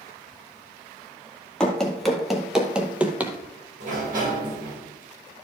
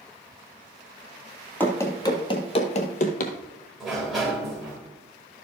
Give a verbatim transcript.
(no speech)